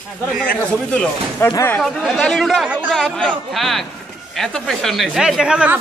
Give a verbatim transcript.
ছবি তুলো এত প্রেশার নেই দেখা যাবে